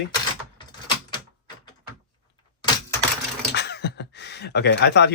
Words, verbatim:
Okay, I thought he